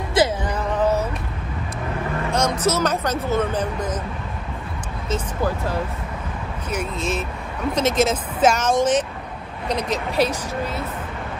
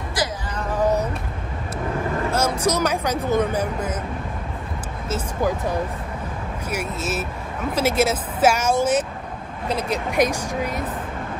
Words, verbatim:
Damn. Um, two of my friends will remember this Portos. Period. I'm gonna get a salad. I'm gonna get pastries.